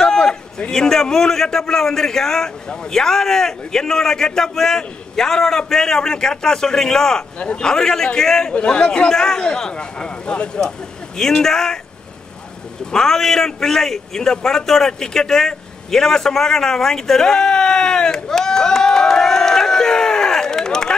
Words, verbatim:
இந்த மூணு கெட்டப்ல வந்திருக்கேன். யாரு என்னோட கெட்டப் யாரோட பேரு அப்படின்னு கரெக்டா சொல்றீங்களோ அவர்களுக்கு இந்த மாவீரன் பிள்ளை இந்த படத்தோட டிக்கெட்டு இலவசமாக நான் வாங்கி தருவேன்.